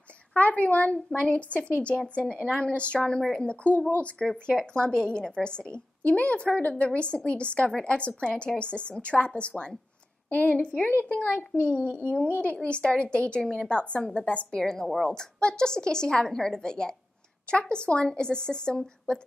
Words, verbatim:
Hi everyone, my name is Tiffany Jansen and I'm an astronomer in the Cool Worlds group here at Columbia University. You may have heard of the recently discovered exoplanetary system TRAPPIST one. And if you're anything like me, you immediately started daydreaming about some of the best beer in the world. But just in case you haven't heard of it yet, TRAPPIST one is a system with